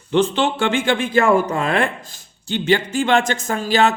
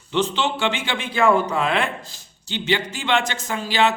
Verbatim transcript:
दोस्तों कभी कभी क्या होता है कि व्यक्तिवाचक संज्ञा